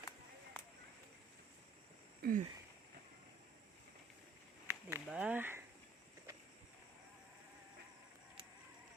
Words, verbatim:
Mm. Diba?